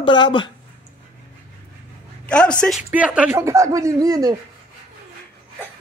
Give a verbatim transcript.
Braba. Ah, você é esperta, jogar água em mim, né?